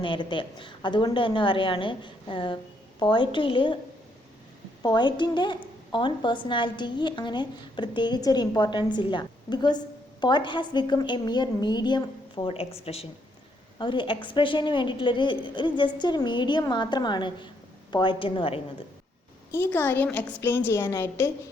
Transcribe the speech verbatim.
നേരത്തെ. അതുകൊണ്ട് തന്നെ പറയാണ് പോയട്രിയിൽ പോയറ്റിൻ്റെ ഓൺ പേഴ്സണാലിറ്റിക്ക് അങ്ങനെ പ്രത്യേകിച്ചൊരു ഇമ്പോർട്ടൻസ് ഇല്ല. Because poet has become A mere medium four expression. ഒരു എക്സ്പ്രഷന് വേണ്ടിയിട്ടുള്ളൊരു ഒരു ജസ്റ്റ് ഒരു മീഡിയം മാത്രമാണ് പോയറ്റ് എന്ന് പറയുന്നത്. ഈ കാര്യം എക്സ്പ്ലെയിൻ ചെയ്യാനായിട്ട്